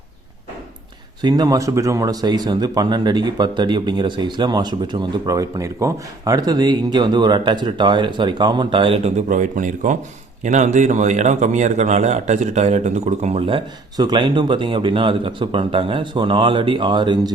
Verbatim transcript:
So இந்த master பெட்ரூமோட size வந்து பன்னெண்டு அடிக்கு பத்து அடி அப்படிங்கிற சைஸில் மாஸ்டர் பெட்ரூம் வந்து ப்ரொவைட் பண்ணியிருக்கோம். அடுத்தது இங்கே வந்து ஒரு attach toilet sorry common toilet வந்து ப்ரொவைட் பண்ணியிருக்கோம். ஏன்னா வந்து நம்ம இடம் கம்மியாக இருக்கிறனால அட்டாச்சு டாய்லெட் வந்து கொடுக்க முடியல. ஸோ கிளைண்ட்டும் பார்த்திங்க அப்படின்னா அதுக்கு அக்செப்ட் பண்ணிட்டாங்க. ஸோ நாலு அடி ஆறு இன்ச்சு